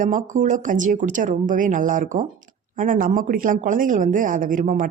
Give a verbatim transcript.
இந்த கூழோ கஞ்சியோ குடித்தா ரொம்பவே நல்லாயிருக்கும். ஆனால் நம்ம குடிக்கலாம், குழந்தைகள் வந்து அதை விரும்ப மாட்டாங்க.